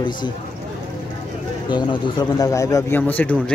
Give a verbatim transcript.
थोड़ी सी, लेकिन दूसरा बंदा गायब है। अभी हम उसे ढूंढ रहे हैं।